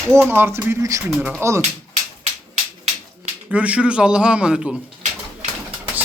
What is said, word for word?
on artı bir üç bin lira. Alın. Görüşürüz. Allah'a emanet olun.